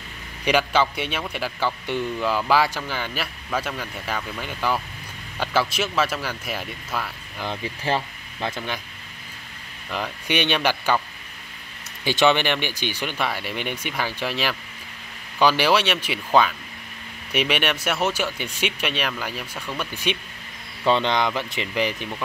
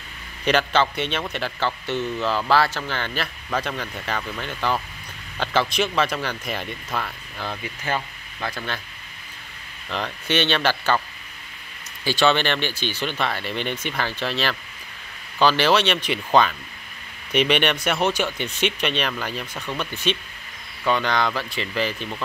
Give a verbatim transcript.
Thì đặt cọc thì anh em có thể đặt cọc từ uh, ba trăm ngàn nhé, ba trăm ngàn thẻ cào với máy này to. Đặt cọc trước ba trăm ngàn thẻ điện thoại uh, Viettel ba trăm ngàn. Đấy. Khi anh em đặt cọc thì cho bên em địa chỉ số điện thoại để bên em ship hàng cho anh em. Còn nếu anh em chuyển khoản thì bên em sẽ hỗ trợ tiền ship cho anh em, là anh em sẽ không mất tiền ship. Còn uh, vận chuyển về thì một